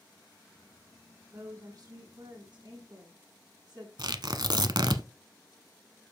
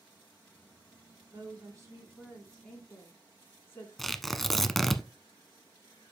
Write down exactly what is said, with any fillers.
Those are sweet words, ain't they? Said